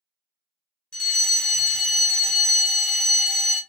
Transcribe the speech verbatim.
(no speech)